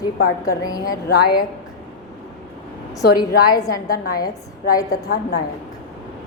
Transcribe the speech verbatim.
पाठ कर रहे हैं रायक सॉरी रायज एंड द नायक्स, राय तथा नायक।